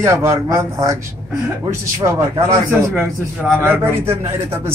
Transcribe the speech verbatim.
يا بارك ما نضحكش واش تشفى برك على راسك. واش تشفى على راسك. بالي انت من عائله